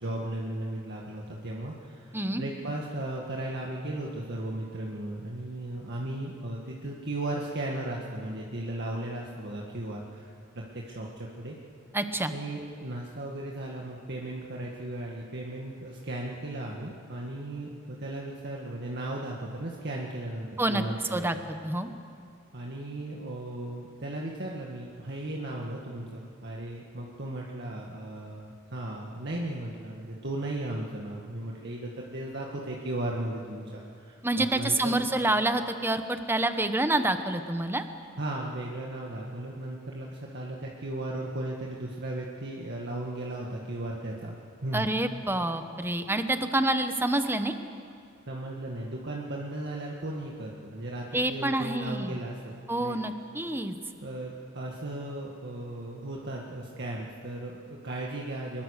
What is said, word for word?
Job नवीन-नवीन लागला होता तेव्हा. हं. ब्रेकफास्ट अ, करायला आम्ही गेलो होतो सर्व मित्र मिळून आणि अ, आम्ही अ, तिथं क्यूआर स्कॅनर असतं म्हणजे तिला लावलेलं असतं बघा क्यूआर प्रत्येक शॉपच्या पुढे. अच्छा. आणि नाश्ता वगैरे झाला मग पेमेंट करायची वेळ आली. पेमेंट स्कॅन केलं आम्ही आणि मग त्याला विचारलं म्हणजे नाव दाखवतं ना स्कॅन केल्यानंतर हो, क्यूआर नक्कीच. हो, कोडचं. दाखवतं. हो. आणि अ, त्याला विचारलं मी, "हे नाव ना तुमचं?" अरे मग तो म्हटला अ, "हां." "नाही, नाही," म्हटलं, "म्हणजे तो नाही आहे आमचं नाव." मी म्हटलं, "इथं तर तेच दाखवतंय क्यूआरमध्ये तुमच्या." म्हणजे म्हटलं, त्याच्या "नंतर" समोर जो लावला होता क्यूआर कोड त्याला वेगळं नाव दाखवलं तुम्हाला? हां, वेगळं नाव दाखवलं. नंतर लक्षात आलं त्या क्यूआरवर कोणीतरी दुसरा व्यक्ती अ, लावून गेला होता क्यूआर त्याचा. हं. अरे बापरे! आणि त्या दुकानवाल्याला समजलं नाही? समजलं नाही. दुकान बंद झाल्यावर कोणीही करतं. म्हणजे ते रात्रीच्या वेळी पण कोणी आहे. लावून गेलं असेल, हो, नाही का? नक्कीच. तर असं अ, होतात स्कॅम्स तर काळजी घ्या जेव्हा